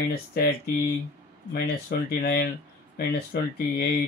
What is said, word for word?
minus thirty, minus twenty-nine, minus twenty-eight.